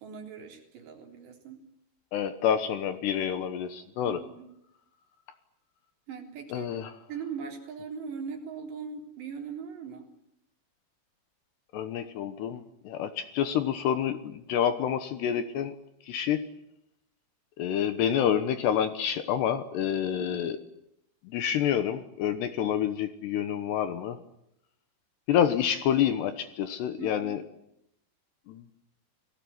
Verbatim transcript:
Ona göre şekil alabilirsin. Evet, daha sonra birey olabilirsin. Doğru. Evet, peki Ee, senin başkalarına örnek olduğun bir yönün var mı? Örnek olduğum, ya açıkçası bu sorunu cevaplaması gereken kişi e, beni örnek alan kişi ama e, düşünüyorum örnek olabilecek bir yönüm var mı? Biraz işkoliyim açıkçası. Yani